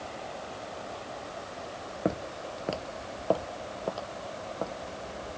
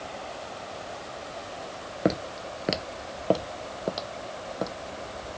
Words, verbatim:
(no speech)